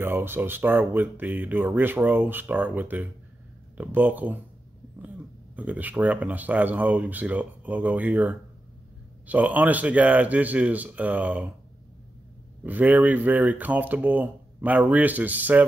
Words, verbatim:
Go. So start with the, do a wrist roll, start with the, the buckle. Look at the strap and the size and hole. You can see the logo here. So honestly, guys, this is uh, very, very comfortable. My wrist is seven.